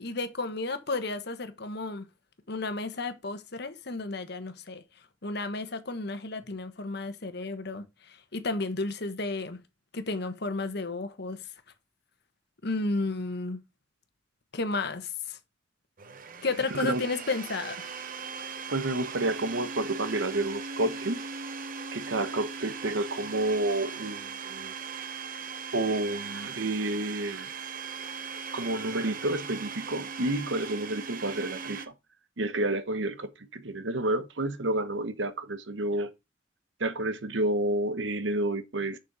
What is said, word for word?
Y de comida podrías hacer como una mesa de postres en donde haya, no sé, una mesa con una gelatina en forma de cerebro y también dulces de que tengan formas de ojos. Mm, ¿qué más? ¿Qué otra cosa No, tienes pensada? pues me gustaría como de pronto también hacer unos cupcakes, que cada cupcake tenga como un, un, eh, como un numerito específico y con esos numeritos va a hacer la rifa. Y el que haya cogido el cupcake que tiene ese número, pues se lo ganó y ya con eso yo, ya con eso yo eh, le doy pues